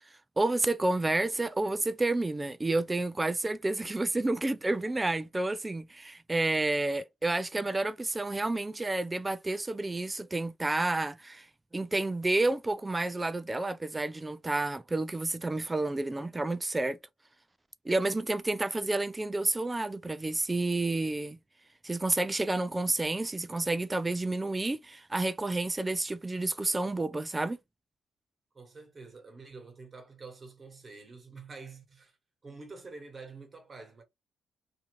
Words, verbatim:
Ou você conversa ou você termina. E eu tenho quase certeza que você não quer terminar. Então, assim, é, eu acho que a melhor opção realmente é debater sobre isso, tentar entender um pouco mais o lado dela, apesar de não estar, pelo que você tá me falando, ele não tá muito certo. E ao mesmo tempo tentar fazer ela entender o seu lado, pra ver se vocês conseguem chegar num consenso e se consegue talvez diminuir a recorrência desse tipo de discussão boba, sabe? Com certeza. Amiga, eu vou tentar aplicar os seus conselhos, mas com muita serenidade e muita paz.